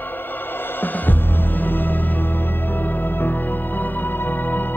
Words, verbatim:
(no speech)